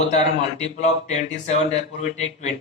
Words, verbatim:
Both are multiple of twenty-seven, therefore we take twenty.